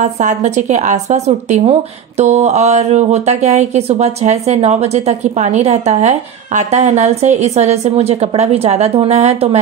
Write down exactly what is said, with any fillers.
सात बजे के आसपास उठती हूँ। तो और होता क्या है कि सुबह छः से नौ बजे तक ही पानी रहता है, आता है नल से, इस वजह से मुझे कपड़ा भी ज़्यादा धोना है। तो मैं